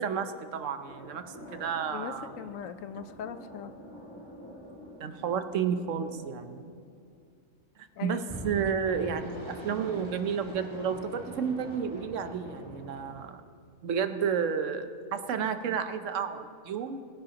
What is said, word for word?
ذا ماسك طبعا، يعني ذا ماسك كده الماسك كان كان مسخرة بصراحة. كان حوار تاني خالص يعني. أيوة. بس آه، يعني افلامه جميله بجد، ولو افتكرت فيلم تاني قولي لي عليه، يعني انا بجد حاسه ان انا كده عايزه اقعد يوم